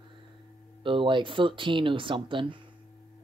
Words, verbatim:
like thirteen or something.